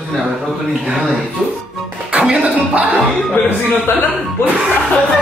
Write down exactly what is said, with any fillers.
sin haber roto ni nada de hecho. ¡Comiéndote un palo! Pero si no está la respuesta.